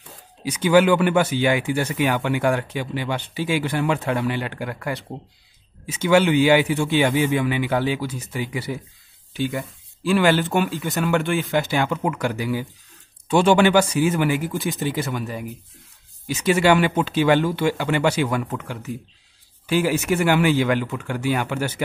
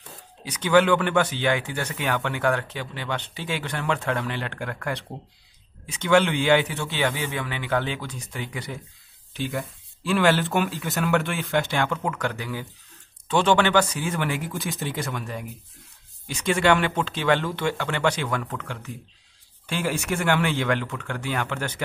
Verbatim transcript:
इसकी वैल्यू अपने पास ये आई थी, जैसे कि यहाँ पर निकाल रखी है अपने पास, ठीक है। इक्वेशन नंबर थर्ड हमने लेट कर रखा है इसको, इसकी वैल्यू ये आई थी जो कि अभी अभी हमने निकाली है कुछ इस तरीके से, ठीक है। इन वैल्यूज को हम इक्वेशन नंबर जो ये फर्स्ट यहाँ पर पुट कर देंगे, तो जो अपने पास सीरीज बनेगी कुछ इस तरीके से बन जाएगी। इसकी जगह हमने पुट की वैल्यू तो अपने पास ये वन पुट कर दी, ठीक है। इसकी जगह हमने ये वैल्यू पुट कर दी यहाँ पर, जैसे